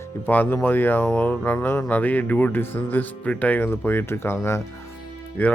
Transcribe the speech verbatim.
இப்போ அந்த மாதிரி நிறைய டிவோட்டிஸ் வந்து ஸ்ப்ளிட் ஆகி வந்து போயிட்டுருக்காங்க. இதனால்